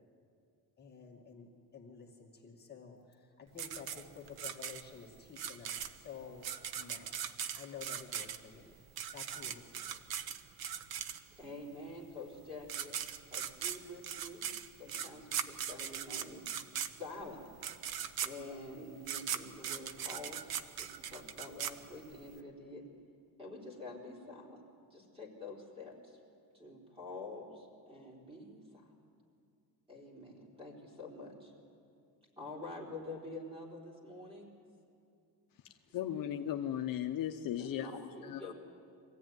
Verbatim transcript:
and, and, and listen to. So I think that this book of Revelation is teaching us so much. I know that it is for me. Back to you. Amen. Coach Jackie, I agree with you. Sometimes we just don't remain silent. And mentioning the word pause, we talked about last week, Andrea did. And we just got to be silent. Just take those steps to pause and be silent. Amen. Thank you so much. All right, will there be another this morning? Good morning, good morning. This is Yo.